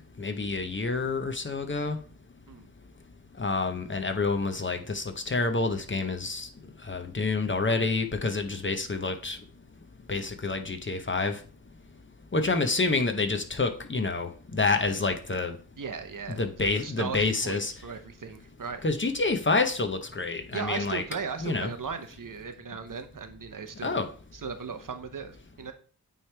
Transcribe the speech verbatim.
maybe a year or so ago. Um, and everyone was like, this looks terrible. This game is uh, doomed already, because it just basically looked basically like G T A five, which I'm assuming that they just took, you know, that as like the yeah yeah the base the basis for everything, right? Because G T A five still looks great. Yeah, I mean, I still like play. I still you know, play online a few every now and then, and you know, still oh. still have a lot of fun with it, you know.